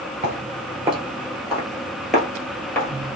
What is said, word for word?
(no speech)